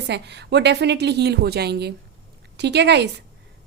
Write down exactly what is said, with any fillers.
हैं वो definitely heal हो जाएंगे। ठीक है गाइस,